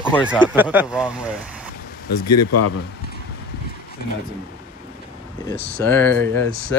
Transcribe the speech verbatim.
Of course I threw it the wrong way. Let's get it popping. Send that to me. Yes, sir. Yes, sir.